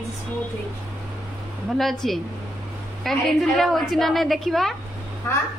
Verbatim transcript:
भल अच्छी कहीं पिंधुल होची ना नहीं देखिबा। हां